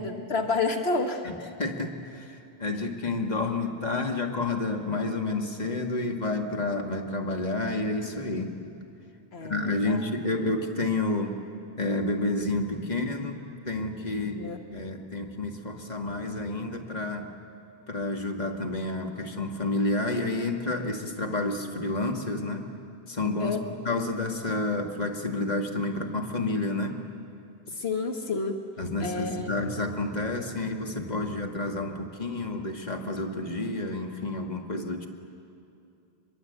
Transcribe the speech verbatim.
Do trabalhador. É de quem dorme tarde, acorda mais ou menos cedo e vai para vai trabalhar, e é isso aí. É, A gente, exato. eu, eu que tenho é, bebezinho pequeno, tenho que, Meu- é, tenho que me esforçar mais ainda para para ajudar também a questão familiar, e aí entra esses trabalhos freelancers, né? São bons por É, causa dessa flexibilidade também para com a família, né? sim, sim. As É, necessidades acontecem, aí você pode atrasar um pouquinho, ou deixar fazer outro dia, enfim, alguma coisa do tipo.